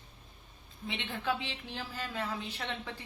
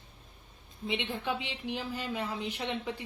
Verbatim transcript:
मेरे घर का भी एक नियम है, मैं हमेशा गणपति